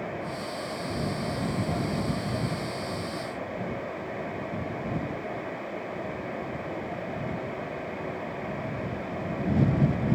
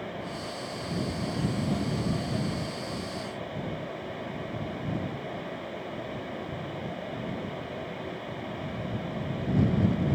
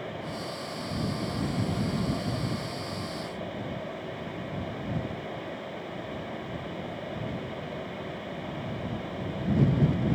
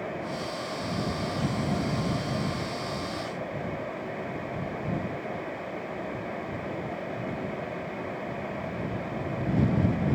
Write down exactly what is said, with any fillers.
(no speech)